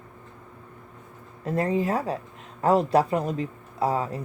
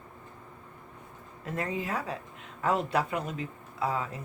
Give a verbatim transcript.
And there you have it. I will definitely be uh,